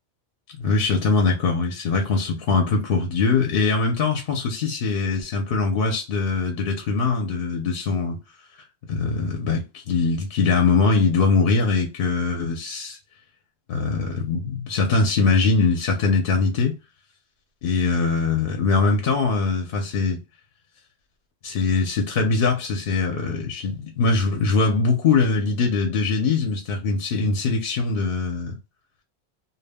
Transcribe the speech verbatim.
Oui, je suis totalement d'accord. Oui, c'est vrai qu'on se prend un peu pour Dieu. Et en même temps, je pense aussi c'est c'est un peu l'angoisse de, de l'être humain, de, de son euh, bah, qu'il qu'il a un moment, il doit mourir et que euh, certains s'imaginent une certaine éternité. Et euh, mais en même temps, euh, enfin c'est c'est c'est très bizarre parce que c'est euh, je- moi je, je vois beaucoup le- l'idée de d'eugénisme, c'est-à-dire une, sé- une sélection de